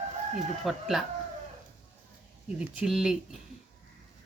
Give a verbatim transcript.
ఇది పొట్ల, ఇది చిల్లి,